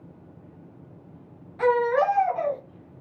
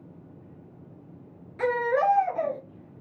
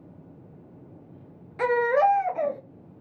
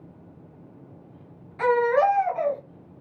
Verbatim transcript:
(no speech)